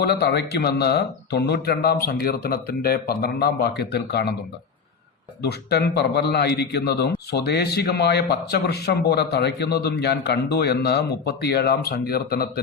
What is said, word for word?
പോലെ തഴയ്ക്കുമെന്ന് തൊണ്ണൂറ്റി രണ്ടാം സങ്കീർത്തനത്തിന്റെ പന്ത്രണ്ടാം വാക്യത്തിൽ കാണുന്നുണ്ട്. ദുഷ്ടൻ പ്രബലനായിരിക്കുന്നതും സ്വദേശികമായ പച്ചവൃക്ഷം പോലെ തഴയ്ക്കുന്നതും ഞാൻ കണ്ടു എന്ന് മുപ്പത്തിയേഴാം സങ്കീർത്തനത്തിൽ